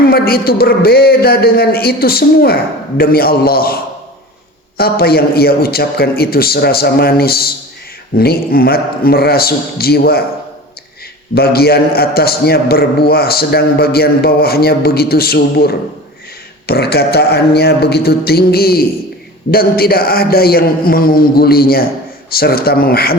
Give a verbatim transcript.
Muhammad itu berbeda dengan itu semua. Demi Allah, apa yang ia ucapkan itu serasa manis, nikmat merasuk jiwa. Bagian atasnya berbuah, sedang bagian bawahnya begitu subur. Perkataannya begitu tinggi dan tidak ada yang mengunggulinya, serta menghantam